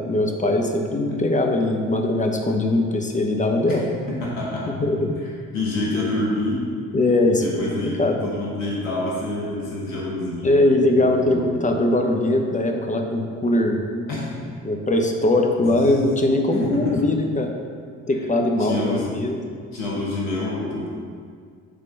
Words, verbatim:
Meus pais sempre me pegavam ali, madrugada, escondido no PC ali, dava B.O. Fingia que ia dormir, É, e isso é depois aí, complicado. quando deitava, você acendia a luzinha. É, e ligava aquele computador barulhento da época lá com cooler é, pré-histórico lá, eu não tinha nem como ouvir, né, cara? Teclado e mouse Tinha na luz, mesa. tinha luz de neon e tudo.